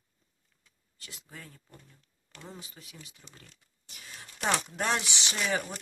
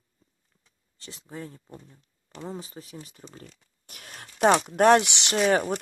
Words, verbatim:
Честно говоря, не помню. По-моему, сто семьдесят рублей. Так, дальше вот